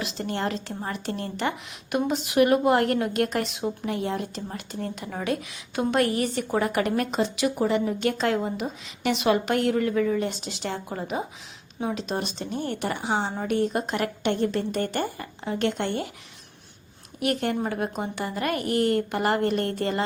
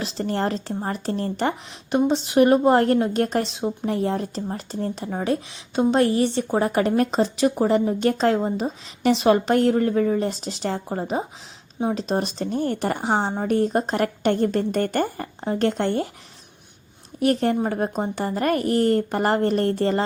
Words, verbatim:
ತೋರಿಸ್ತೀನಿ ಯಾವ ರೀತಿ ಮಾಡ್ತೀನಿ ಅಂತ. ತುಂಬ ಸುಲಭವಾಗಿ ನುಗ್ಗೆಕಾಯಿ ಸೂಪ್ನ ಯಾವ ರೀತಿ ಮಾಡ್ತೀನಿ ಅಂತ ನೋಡಿ. ತುಂಬ ಈಸಿ ಕೂಡ, ಕಡಿಮೆ ಖರ್ಚು ಕೂಡ. ನುಗ್ಗೆಕಾಯಿ ಒಂದು ನಾನು ಸ್ವಲ್ಪ ಈರುಳ್ಳಿ ಬೆಳ್ಳುಳ್ಳಿ ಅಷ್ಟಷ್ಟೇ ಹಾಕ್ಕೊಳ್ಳೋದು. ನೋಡಿ ತೋರಿಸ್ತೀನಿ ಈ ಥರ. ಹಾಂ ನೋಡಿ, ಈಗ ಕರೆಕ್ಟಾಗಿ ಬೆಂದೈತೆ ನುಗ್ಗೆಕಾಯಿ. ಈಗ ಏನು ಮಾಡಬೇಕು ಅಂತ ಅಂದರೆ, ಈ ಪಲಾವ್ ಎಲೆ ಇದೆಯಲ್ಲ